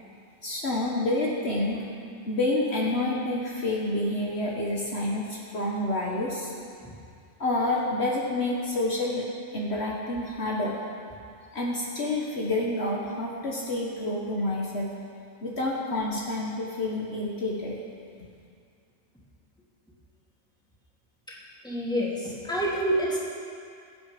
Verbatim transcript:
So, do you think being annoyed by fake behavior is a sign of strong values? Or does it make social interacting harder? I'm still figuring out how to stay true to myself without constantly feeling irritated. Yes, I think it's